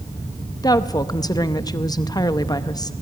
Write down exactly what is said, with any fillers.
Doubtful, considering that she was entirely by herself.